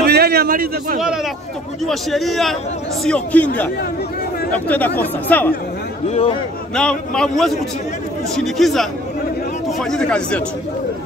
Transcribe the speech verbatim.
Swala la kutokujua sheria sio kinga na kutenda kosa, sawa? Ndio. Na hamwezi kushinikiza tufanyike kazi zetu.